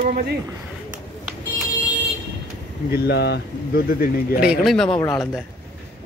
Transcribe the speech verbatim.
मामा जी गिला दुध देने गया ढेक नहीं मामा बना लेंदा